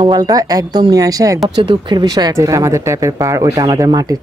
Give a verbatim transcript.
ওয়ালটা একদম নিয়ে আসে। সবচেয়ে দুঃখের বিষয়, যেটা আমাদের ট্যাপের পার, ওইটা আমাদের মাটির